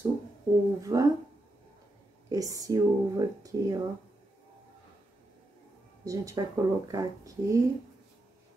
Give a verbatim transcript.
uva, esse uva aqui, ó. A gente vai colocar aqui.